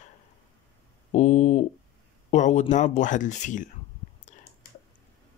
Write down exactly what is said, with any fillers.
و... وعوضناه بواحد الفيل.